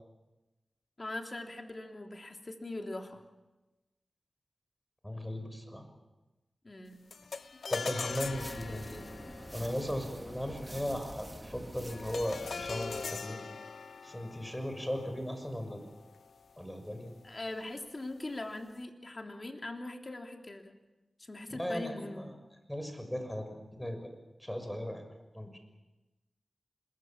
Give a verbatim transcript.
معرفش، انا بحب اللون بيحسسني بالراحة. حاجة غريبة الصراحة. امم بس الحمام مش بيبقى. أنا لسه بس- أنا عارف إن هي هتفضل اللي هو شاور الكابين، بس أنتي شايفة شاور كابين أحسن ولا ولا ده؟ أه بحس ممكن لو عندي حمامين اعمل واحد كده وواحد كده، عشان بحس ان لا يعني التاني احنا مهم. احنا لسه في بداية حياتنا، أكيد هيبقى شقة صغيرة يعني، ما أظنش.